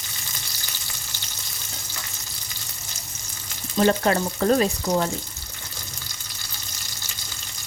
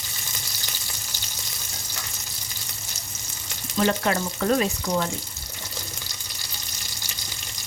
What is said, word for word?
ములక్కాడ ముక్కలు వేసుకోవాలి.